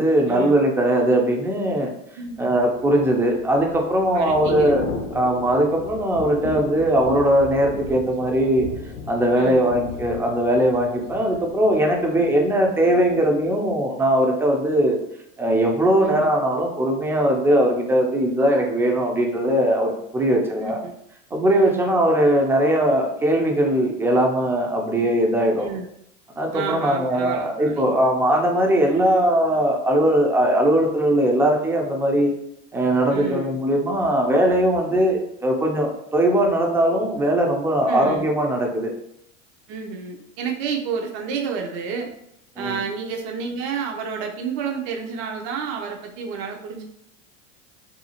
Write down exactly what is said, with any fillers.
நல்வழி கிடையாது அப்படின்னு புரிஞ்சுது. அதுக்கப்புறம் அவரு ஆமா அதுக்கப்புறம் நான் அவர்கிட்ட வந்து அவரோட நேரத்துக்கு ஏற்ற மாதிரி அந்த வேலையை வாங்கி அந்த வேலையை வாங்கிப்பேன். அதுக்கப்புறம் எனக்கு வே என்ன தேவைங்கிறதையும் நான் அவர்கிட்ட வந்து எவ்வளோ நேரம் ஆனாலும் பொறுமையாக வந்து அவர்கிட்ட வந்து இதுதான் எனக்கு வேணும் அப்படின்றத அவருக்கு புரிய வச்சிருவேன். புரிய வச்சோன்னா அவர் நிறைய கேள்விகள் எழாம அப்படியே இதாயிடும். அதுக்கப்புறம் நாங்கள் இப்போ ஆமாம் அந்த மாதிரி எல்லா அலுவல அலுவலகத்தில் உள்ள எல்லார்ட்டையும் அந்த மாதிரி நடந்துக்கிறது மூலியமா வேலையும் வந்து கொஞ்சம் தொய்வா நடந்தாலும் வேலை ரொம்ப ஆரோக்கியமா நடக்குது. ம்ஹ்ம். எனக்கு இப்போ ஒரு சந்தேகம் வருது. அ ம். நீங்க சொன்னீங்க, அவரோட பின்புலம் தெரிஞ்சனால தான் அவர பத்தி உங்களால புரிஞ்சுக்க